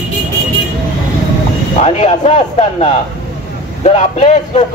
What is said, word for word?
आणि असं असताना जर आपलेच लोक